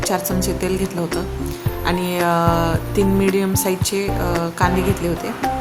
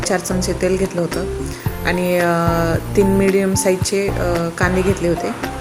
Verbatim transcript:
चार चमचे तेल घेतलं होतं आणि तीन मीडियम साईजचे कांदे घेतले होते.